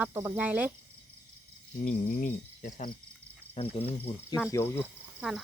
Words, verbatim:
เอาตัวบักใหญ่เลยนี่นี่จะสั้นนั่นตัวนึงหุ่นเขียวอยู่นั่น